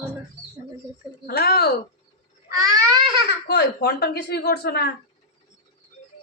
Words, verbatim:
Hello কই phone tone কিছুই করছো না?